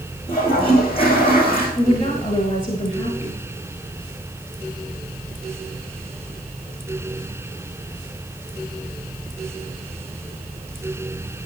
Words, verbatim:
Good luck, otherwise you'll be happy.